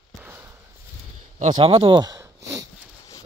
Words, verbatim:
아, 장화도